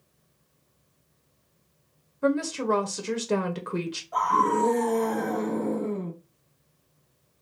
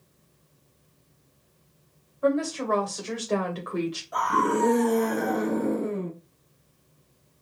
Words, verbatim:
From Mister Rossiter's down to Queech.